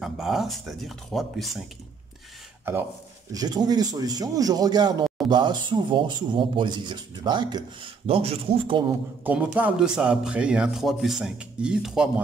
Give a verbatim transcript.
en bas, c'est-à-dire trois plus cinq i. Alors, j'ai trouvé les solutions, je regarde en bas, souvent, souvent pour les exercices du bac. Donc, je trouve qu'on qu'on me parle de ça après. Il y a un trois plus cinq i, trois moins